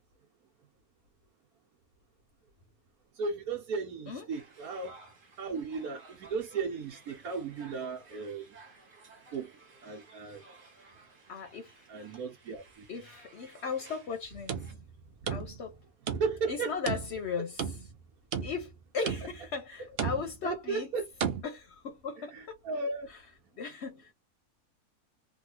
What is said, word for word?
So if you don't see any Hmm? mistake, how how will you now? If you don't see any mistake, how will you now um, cope and and Uh, if and not be afraid? if if I'll stop watching it. I'll stop. It's not that serious. If I will stop it.